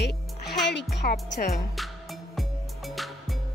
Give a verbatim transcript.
helicopter.